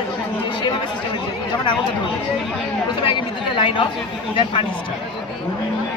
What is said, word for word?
সেইভাবে সিস্টেম যেমন আঙুলটা ধরবে প্রথমে আগে বিদ্যুতের লাইন অফ দেন পানি স্টার্ট